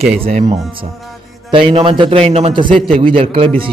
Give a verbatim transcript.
Chiesa e Monza. Dai novantatré ai novantasette guida il club